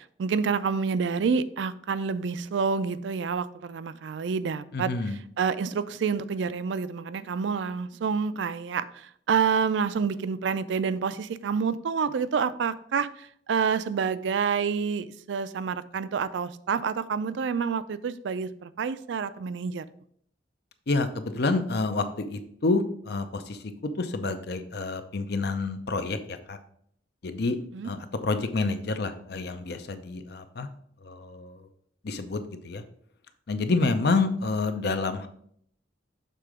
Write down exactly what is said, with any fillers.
Mungkin karena kamu menyadari akan lebih slow gitu ya waktu pertama kali dapat, Mhm. eee, instruksi untuk kejar remote gitu makanya kamu langsung kayak, mmm, langsung bikin plan itu ya dan posisi kamu tuh waktu itu apakah, eee, sebagai sesama rekan itu atau staff atau kamu tuh emang waktu itu sebagai supervisor atau manajer tuh? Iya kebetulan, eee, waktu itu, eee, posisiku tuh sebagai, eee, pimpinan proyek ya, Kak. Jadi, Mhm. eee, atau project manager lah, eee, yang biasa di, eee, apa, eee, disebut gitu ya. Nah jadi memang, eee, dalam